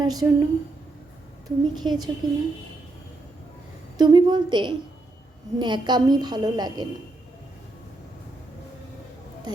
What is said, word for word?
তার জন্য তুমি খেয়েছো কি না? তুমি বলতে ন্যাকামি ভালো লাগে না।